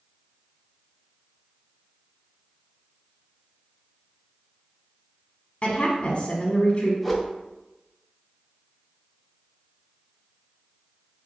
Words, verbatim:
At half past seven, the retreat